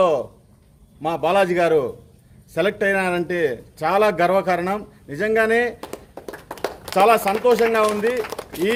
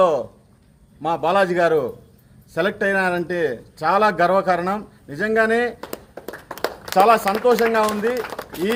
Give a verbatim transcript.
మా బాలాజీ గారు సెలెక్ట్ అయినారంటే చాలా గర్వకారణం. నిజంగానే చాలా సంతోషంగా ఉంది. ఈ